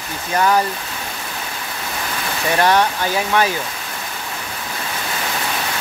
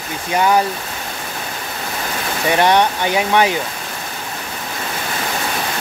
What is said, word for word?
oficial será allá en mayo.